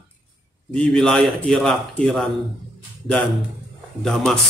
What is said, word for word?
di wilayah Irak, Iran, dan Damaskus.